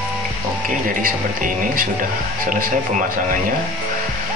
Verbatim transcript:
Oke, jadi seperti ini sudah selesai pemasangannya.